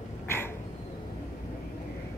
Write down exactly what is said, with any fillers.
(no speech)